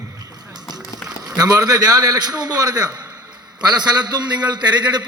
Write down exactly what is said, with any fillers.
ഞാൻ വെറുതെ ഞാൻ ഇലക്ഷന് മുമ്പ് പറഞ്ഞ പല സ്ഥലത്തും നിങ്ങൾ തെരഞ്ഞെടുപ്പ്